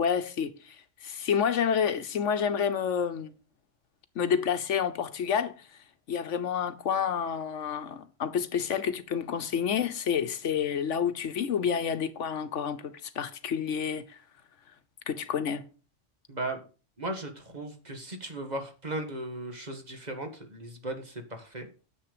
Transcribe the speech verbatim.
Ouais, c'est si moi j'aimerais si moi j'aimerais me, me déplacer en Portugal, il y a vraiment un coin un, un peu spécial que tu peux me conseiller. C'est c'est là où tu vis ou bien il y a des coins encore un peu plus particuliers que tu connais? Bah, moi, je trouve que si tu veux voir plein de choses différentes, Lisbonne, c'est parfait.